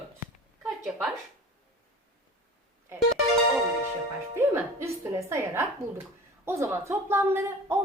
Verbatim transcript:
Kaç yapar? Evet, on beş yapar değil mi? Üstüne sayarak bulduk. O zaman toplamları